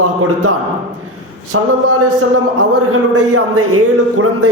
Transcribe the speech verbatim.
கொடுத்தான். ஸல்லல்லாஹு அலைஹி வஸல்லம் அவர்களுடைய அந்த ஏழு குழந்தை